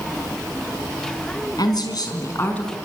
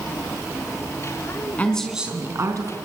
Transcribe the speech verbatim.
Answers on the art of